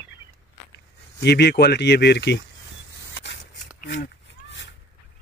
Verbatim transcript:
ये भी एक क्वालिटी है बेर की।